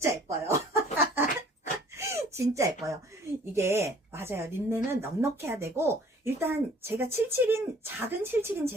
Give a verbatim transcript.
진짜 예뻐요. 진짜 예뻐요. 이게 맞아요. 린넨은 넉넉해야 되고, 일단 제가 칠십칠인 작은 칠십칠인